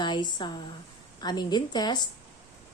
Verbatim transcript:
guys sa aming dentist.